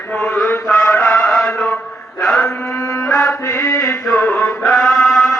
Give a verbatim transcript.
ফুল ছড়ালো জান্নাতি সুঘ্রাণ